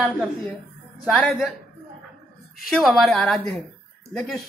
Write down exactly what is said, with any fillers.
करती है। सारे शिव हमारे आराध्य हैं, लेकिन